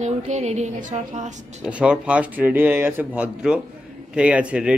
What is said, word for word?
উঠে রেডি হয়ে গেছে, সবার ফার্স্ট সবার ফার্স্ট রেডি হয়ে গেছে ভদ্র, ঠিক আছে।